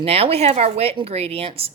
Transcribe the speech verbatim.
Now we have our wet ingredients,